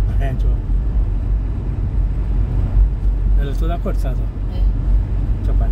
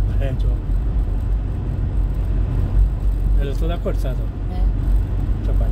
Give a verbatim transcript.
Eh, giù. È il tuo d'accorzato? Eh.